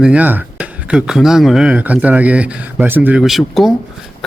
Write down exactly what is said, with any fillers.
그 근황을 간단하게 말씀드리고 싶고,